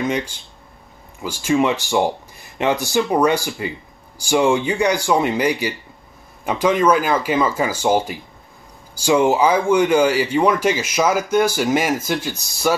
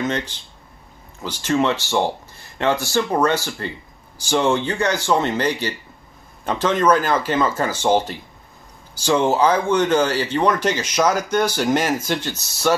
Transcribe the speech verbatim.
mix was too much salt. Now, it's a simple recipe, so you guys saw me make it. I'm telling you right now, it came out kind of salty. So I would, uh, if you want to take a shot at this, and man, since it's such